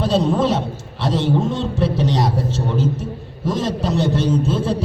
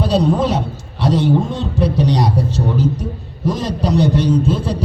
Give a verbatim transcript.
மூலம் அதை உள்ளூர் பிரச்சனையாக சோடித்து ஈழத்தமிழர்களின் தேசத்தை